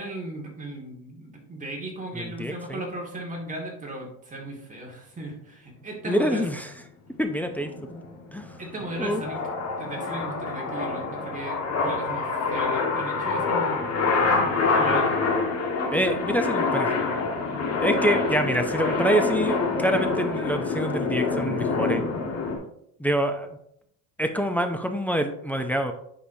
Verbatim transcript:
De X como que lo De pusieron X, con las sí. proporciones más grandes, pero se ve muy feo. Este Mira, modelo, el- mira Taito. este modelo de Oh. Sonic, del Sonic Booster de aquí, lo encuentro que es la cosa más fea que han hecho eso. Eh, mira si parece. Es que, ya mira, si lo comparáis así, claramente los diseños del D X son mejores. Digo, es como más, mejor model- modelado.